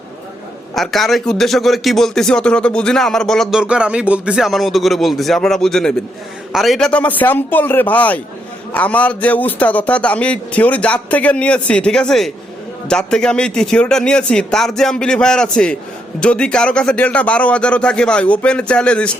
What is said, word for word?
আর কারে উদ্দেশ্য করে কি বলতেছি অত শত বুঝি না, আমার বলার দরকার, আমি বলতেছি আমার মতো করে বলতেছি, আপনারা বুঝে নেবেন। আর এটা তো আমার স্যাম্পল রে ভাই, আমার যে উস্তাদ অর্থাৎ আমি এই থিওরি যার থেকে নিয়েছি, ঠিক আছে, যার থেকে আমি এই থিওরিটা নিয়েছি তার যে অ্যাম্পলিফায়ার আছে, যদি কারো কাছে ডেল্টা বারো হাজারও থাকে ভাই, ওপেন চ্যালেঞ্জ